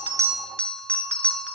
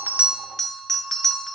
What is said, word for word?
(no speech)